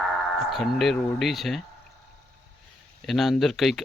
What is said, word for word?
ખંડેર ઓરડી છે, એના અંદર કંઈક